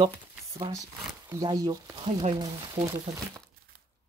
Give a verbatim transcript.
素晴らしい。いや、いいよ。はいはいはい。放送されてる。